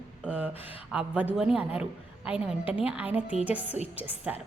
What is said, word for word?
అవ్వదు అని అనరు. ఆయన వెంటనే ఆయన తేజస్సు ఇచ్చేస్తారు.